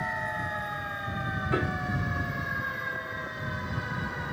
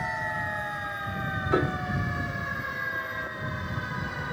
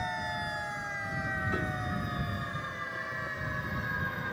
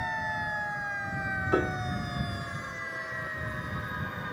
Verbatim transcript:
(no speech)